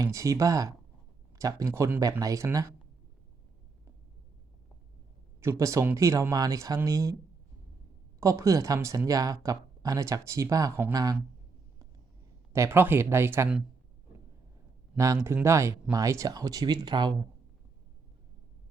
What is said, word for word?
อย่างชีบ้าจะเป็นคนแบบไหนกันนะจุดประสงค์ที่เรามาในครั้งนี้ก็เพื่อทำสัญญากับอาณาจักรชีบ้าของนางแต่เพราะเหตุใดกันนางถึงได้หมายจะเอาชีวิตเรา